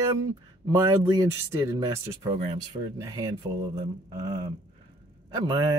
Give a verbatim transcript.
am mildly interested in master's programs for a handful of them. Um, I might